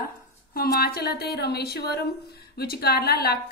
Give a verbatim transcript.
ਹਿਮਾਚਲ ਅਤੇ ਰਾਮੇਸ਼ਵਰਮ ਵਿਚਕਾਰਲਾ ਇਲਾਕਾ